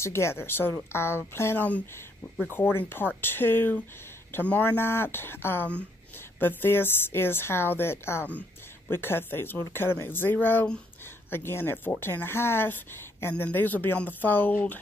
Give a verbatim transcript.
together. So I plan on recording part two tomorrow night, um, but this is how that um, we cut these. We'll cut them at zero, again at fourteen and a half, and then these will be on the fold,